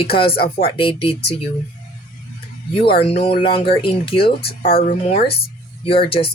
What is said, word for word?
because of what they did to you. You are no longer in guilt or remorse. You're just